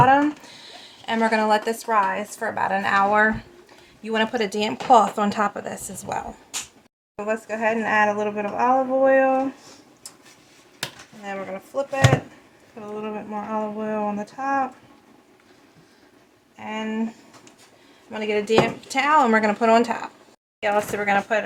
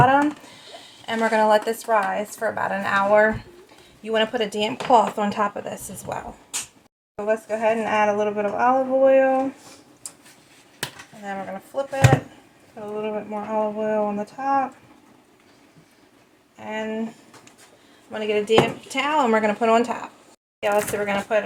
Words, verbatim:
bottom, and we're going to let this rise for about an hour. You want to put a damp cloth on top of this as well. So let's go ahead and add a little bit of olive oil, and then we're going to flip it, put a little bit more olive oil on the top, and I'm going to get a damp towel and we're going to put on top. Yeah, so we're going to put